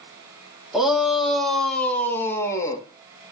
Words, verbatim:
Oh!